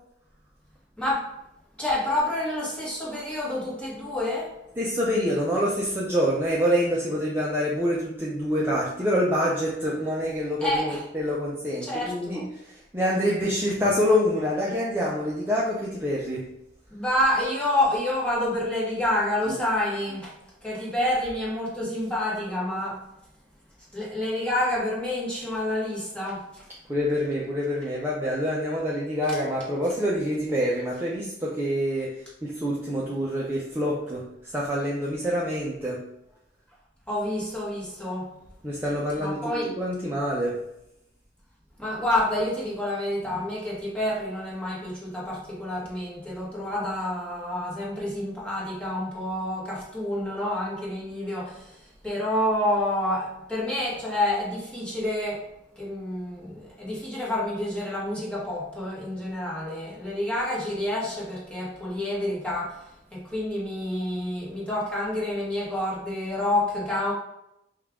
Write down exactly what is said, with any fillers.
Ma, cioè, proprio nello stesso periodo tutte e due? Stesso periodo, non lo stesso giorno, eh, volendo si potrebbe andare pure tutte e due parti, però il budget non è che lo, eh, lo consente, certo. Quindi ne andrebbe scelta solo una. Da chi andiamo? Lady Gaga o Katy Perry? Va, io, io vado per Lady Gaga, lo sai, Katy Perry mi è molto simpatica, ma Lady Gaga per me è in cima alla lista. Pure per me, pure per me. Vabbè, allora andiamo da Lady Gaga, ma a proposito di Katy Perry, ma tu hai visto che il suo ultimo tour, che il flop, sta fallendo miseramente? Ho visto, ho visto. Ne stanno parlando poi... tutti quanti male. Ma guarda, io ti dico la verità, a me Katy Perry non è mai piaciuta particolarmente, l'ho trovata sempre simpatica, un po' cartoon, no? Anche nei video, però per me, cioè, è difficile che... È difficile farmi piacere la musica pop in generale. Lady Gaga ci riesce perché è poliedrica e quindi mi, mi tocca anche nelle mie corde rock, country.